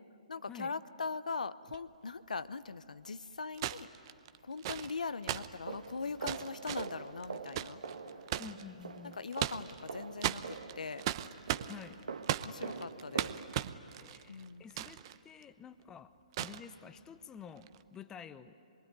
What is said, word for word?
なんかキャラクターがほんなんかなんていうんですかね、実際に本当にリアルになったら、あこういう感じの人なんだろうなみたいな、うんうんうん、なんか違和感とか全然なくって、はい、面白かったです。えそれってなんかあれですか、一つの舞台を